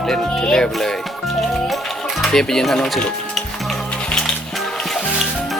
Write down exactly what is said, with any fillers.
เล่นเทเลอร์ไปเลยเคไปยืนทางโน้นสิลูก